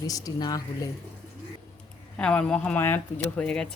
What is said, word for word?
বৃষ্টি না হলে। আমার মহামায়ার পুজো হয়ে গেছে।